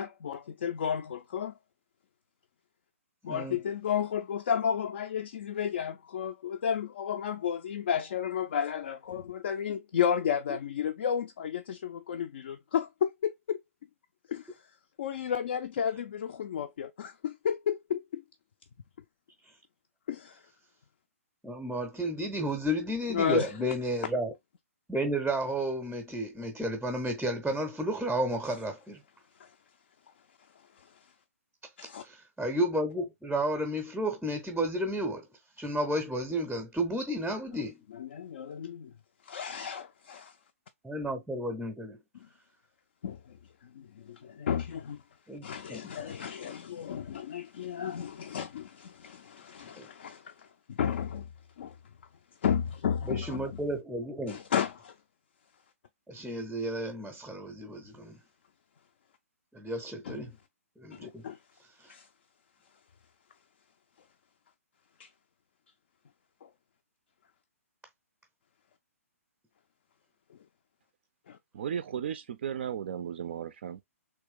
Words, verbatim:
مارکتل گان خورد. خب مارکتل گان خورد. گفتم آقا من یه چیزی بگم. خب گفتم آقا من بازی این بشر رو من بلدم. خب گفتم این یار گردن میگیره بیا اون تارگتش رو بکنی بیرون. اون ایرانی رو کردی بیرون خود مافیا. مارتین دیدی حضوری دیدی دیگه بین بین رها و متی متی علیپنا متی علیپنا رو فروخت رها ماخر رفت بیرون. اگه بازی رها رو میفروخت متی بازی رو میورد چون ما باش بازی میکردیم. تو بودی نبودی؟ من یعنی یادم نمیاد. آره ناصر بازی میکردیم. باشیم ما دلت بازی کنیم. باشیم یه زیاده مسخره بازی بازی کنیم. الیاس چطوری؟ موری خودش سوپر نبودم روز معارفم.